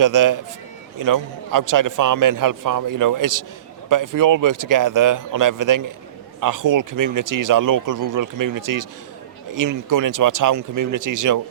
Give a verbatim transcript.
other, you know, outside of farming, help farming, you know, it's, but if we all work together on everything, our whole communities, our local rural communities, even going into our town communities, you know,